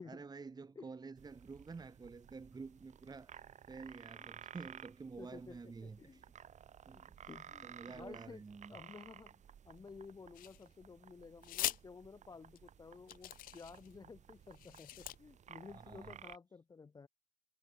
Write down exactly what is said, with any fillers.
अरे भाई जो कॉलेज का ग्रुप है ना, कॉलेज का ग्रुप में पूरा फैल गया, सबके सबके मोबाइल में अभी है। सब मजाक भाई उड़ा रहे हैं। अब मैं अब मैं यही बोलूंगा, सबसे जो मिलेगा मुझे कि वो मेरा पालतू कुत्ता है, वो वो प्यार मुझे ऐसे ही करता है, मेरे चीजों को हाँ खराब करता रहता है।